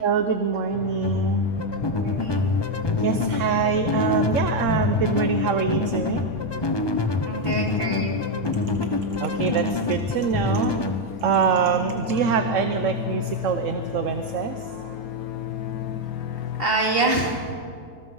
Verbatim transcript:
Hello, good morning. Yes, hi. Um, yeah, um, good morning. How are you doing? Okay, that's good to know. Um, do you have any like musical influences? Uh, yeah.